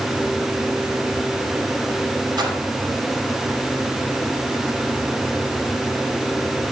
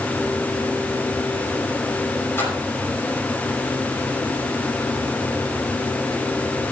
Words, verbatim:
(no speech)